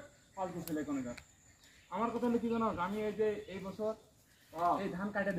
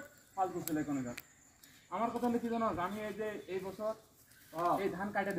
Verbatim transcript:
ফালতু ছেলে কোনকার। আমার কথা হলো কি জানো, আমি এই যে এই বছর এই ধান কাটে